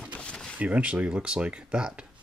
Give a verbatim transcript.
eventually looks like that.